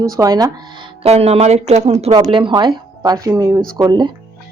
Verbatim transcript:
Use হয় না, কারণ আমার একটু এখন প্রবলেম হয় পারফিউম ইউজ করলে।